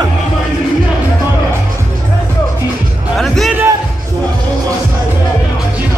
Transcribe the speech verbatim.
Valentina!